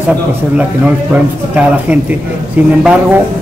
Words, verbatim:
Esa pues es la que no les podemos quitar a la gente. Sin embargo,